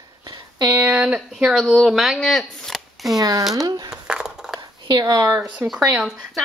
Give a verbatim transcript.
And here are the little magnets. And here are some crayons. Now,